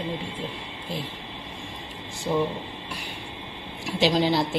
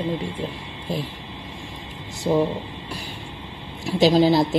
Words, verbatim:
Ano dito. Okay. So, antay muna natin.